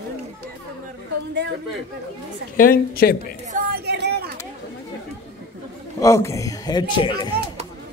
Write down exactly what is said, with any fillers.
¿Quién? Chepe. Ok, el Chele.